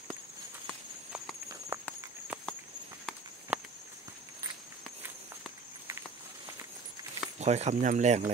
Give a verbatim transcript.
คอยคำยำแรงเลย